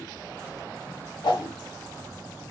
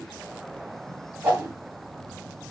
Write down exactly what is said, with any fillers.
(no speech)